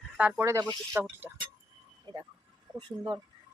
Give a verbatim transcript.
তারপরে দেবো চিত্তাভুটিটা। এই দেখো খুব সুন্দর